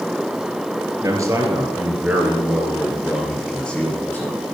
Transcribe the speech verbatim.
And aside from very well done concealment.